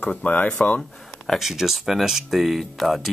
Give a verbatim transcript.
with my iPhone. I actually just finished the uh,